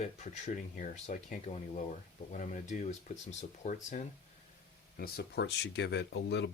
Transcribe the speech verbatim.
bit protruding here, so I can't go any lower. But what I'm going to do is put some supports in, and the supports should give it a little